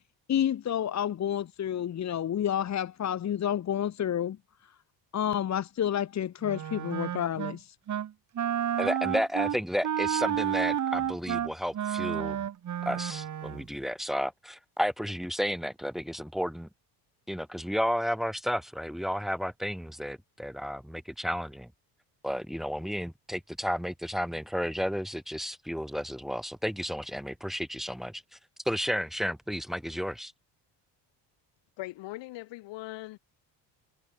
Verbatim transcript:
Even though I'm going through, you know, we all have problems. Even though I'm going through, um, I still like to encourage people regardless. And that, and that, and I think that is something that I believe will help fuel us when we do that. So I, I appreciate you saying that because I think it's important, you know, because we all have our stuff, right? We all have our things that that uh, make it challenging. But you know, when we in- take the time, make the time to encourage others, it just fuels us as well. So thank you so much, Emma. Appreciate you so much. Let's go to Sharon. Sharon, please, Mike is yours. Great morning, everyone.